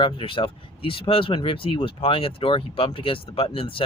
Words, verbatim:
interrupted herself. Do you suppose when Ribsy was pawing at the door, he bumped against the button in the